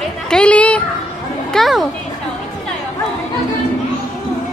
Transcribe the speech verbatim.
Kaylee, go!